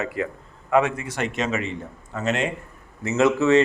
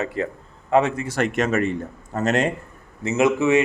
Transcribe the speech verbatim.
ആ വ്യക്തിക്ക് സഹിക്കാൻ കഴിയില്ല. അങ്ങനെ നിങ്ങൾക്ക് വേണ്ടി